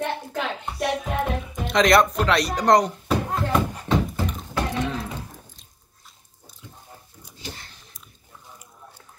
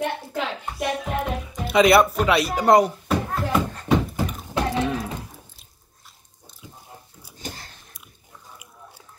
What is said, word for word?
Hurry up before I eat them all.